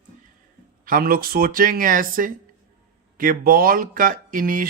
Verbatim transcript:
हम लोग सोचेंगे ऐसे कि बॉल का इनिशियल